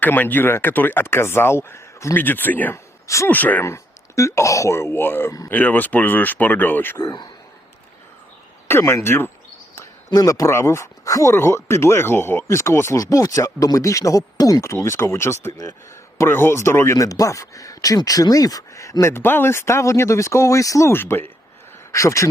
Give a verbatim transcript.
командира, который отказал в медицине. Слушаем и охуеваем. Я воспользуюсь шпаргалочкою. Командир не направив хворого підлеглого військовослужбовця до медичного пункту військової частини. Про його здоров'я не дбав, чим чинив недбале ставлення до військової служби, що вчинив